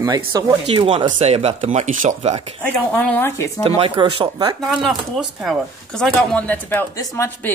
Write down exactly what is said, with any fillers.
Mate, so what okay. do you want to say about the Mighty Shop Vac? I don't, I don't like it. It's not the enough, Micro Shop Vac? Not enough horsepower. Because I got one that's about this much big.